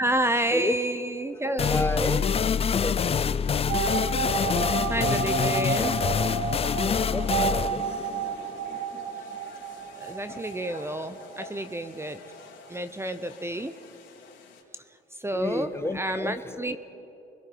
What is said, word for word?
Hi, hello. Hi, Hi, Rodrigo. what's up? It's actually going well. Actually going good. I'm enjoying the day. Yeah, So I want to I'm ask. actually